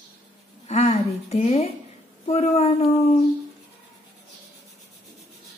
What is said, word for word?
આ રીતે પૂરવાનો.